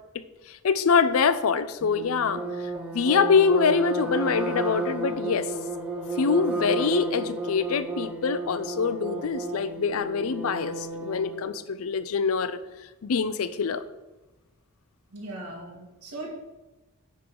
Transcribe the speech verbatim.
it, it's not their fault. So yeah, we are being very much open minded about it, but yes, few very educated people also do this. Like they are very biased when it comes to religion or being secular. Yeah. So